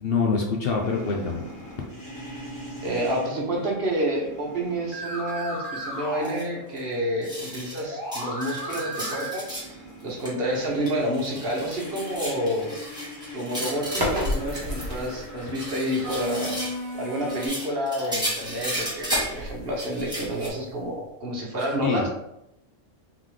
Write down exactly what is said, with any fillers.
No, no he escuchado, pero cuéntame. Eh, ah, pues se cuenta que popping es una expresión de baile que utilizas los músculos de tu cuerpo, los contraes al ritmo de la música, algo así como, como robótico, como has, has visto ahí por alguna película o en internet, que por ejemplo hacen de que los haces como, como si fueran nolas. Sí,